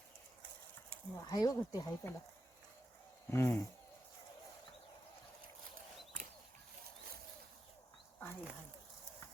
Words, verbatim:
हाय वो घट्टे हाय त्याला. हम्म आहे आहे